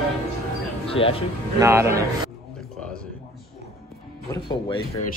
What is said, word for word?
She actually? Nah, I don't know. The closet. What if a Wayfair